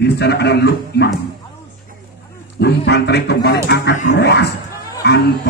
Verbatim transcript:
Di sana ada Lukman. Umpan tarik kembali angkat keras. Anton